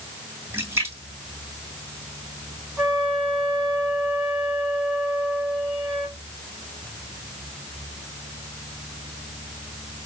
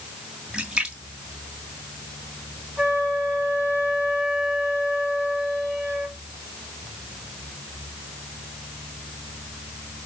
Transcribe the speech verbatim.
(no speech)